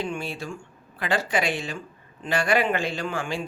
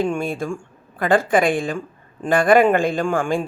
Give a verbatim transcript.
மீதும் கடற்கரையிலும் நகரங்களிலும் அமைந்து